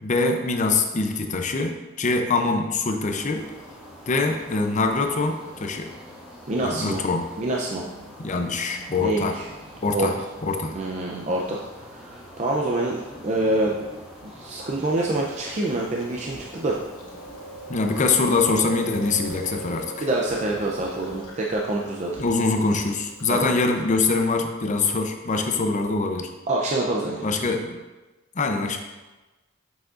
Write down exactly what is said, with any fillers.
B. Minas ilti taşı, C. Amun sul taşı, D. E, Nagraton taşı. Minas. Nagraton. Minas mı? Yanlış. Orta. Değil. Orta. Orta. Hmm, orta. Tamam o zaman e, sıkıntı olmuyorsa ben çıkayım ben. Benim bir işim çıktı da. Ya birkaç soru daha sorsam iyi de neyse bir dahaki sefer artık. Bir dahaki sefer yapıyoruz zaten o zaman. Tekrar konuşuruz zaten. Uzun uzun konuşuruz. Zaten yarın gösterim var. Biraz zor. Başka sorular da olabilir. Akşam yapalım. Başka... Aynen akşam.